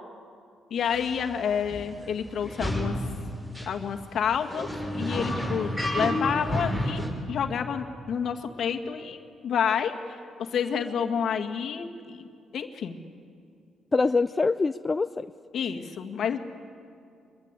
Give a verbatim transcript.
E aí é, ele trouxe algumas, algumas caldas e ele tipo, levava e jogava no nosso peito e vai, vocês resolvam aí, enfim. Trazendo serviço para vocês. Isso, mas